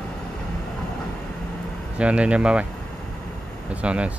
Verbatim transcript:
希望那天拜拜，再上那次。